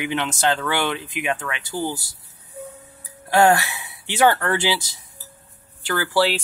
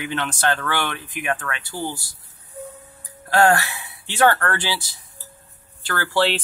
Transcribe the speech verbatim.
even on the side of the road if you got the right tools. Uh, these aren't urgent to replace.